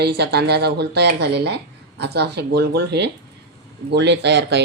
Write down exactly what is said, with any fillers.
पोळीच्या तांदळाचा घोल तयार झालेला आहे. आता असे गोल गोल हे गोले तयार करायचे.